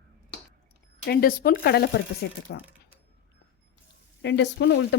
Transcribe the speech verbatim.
ரெண்டு ஸ்பூன் கடலைப்பருப்பு சேர்த்துக்கலாம், ரெண்டு ஸ்பூன் உளுத்தம்